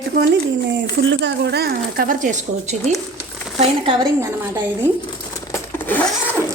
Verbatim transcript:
పెట్టుకొని దీన్ని ఫుల్గా కూడా కవర్ చేసుకోవచ్చు. ఇది పైన కవరింగ్ అన్నమాట. ఇది